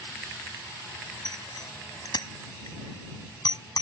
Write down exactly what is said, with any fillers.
(no speech)